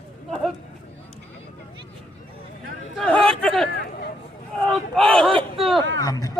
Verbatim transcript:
Alhamdulillah.